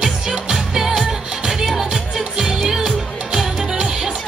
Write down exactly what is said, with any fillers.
Kiss you, baby, I'm addicted to you. Can't never ask